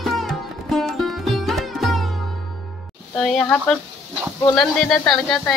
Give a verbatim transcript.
तो यहाँ पर पूनम दी ने तड़का